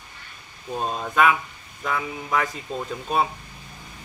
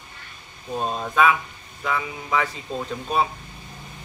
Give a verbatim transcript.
của gian gian bicycle chấm com.